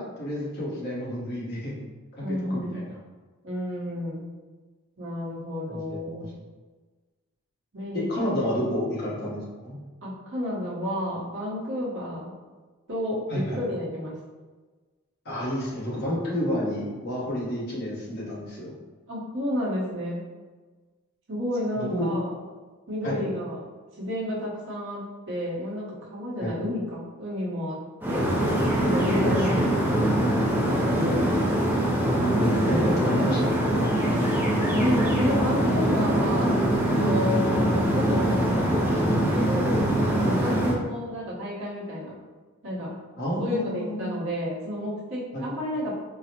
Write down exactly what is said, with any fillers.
とりあえず今日着たいものを脱いでかうけとくみたいん。なうん。なるほ感じでやってまど。した。え、カナダはどこ行かれたんですか？あ、カナダは、バンクーバーとビクトリアはいはい。行きました。ああ、いいですね。僕、バンクーバーにワーホリでいちねん住んでたんですよ。あ、そうなんですね。すごいなん僕も、か、はい、緑が、自然がたくさんあって、まあなんか川じゃない、はい。海か。海もあって、すごい綺麗でした。やることありました？うん、でもバンクーバーは、あのーその、スポーツ、部活のなんか大会みたいな、なんか、ああそういうので行ったー、ので、その目的、はい。あんまりなんか